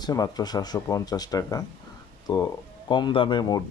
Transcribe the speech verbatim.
মাত্র সাতশো পঞ্চাশ টাকা। তো কম দামের মধ্যে